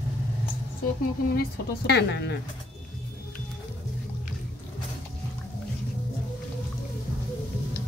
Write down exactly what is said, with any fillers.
চোখ মুখে মনে ছোট ছোট না না না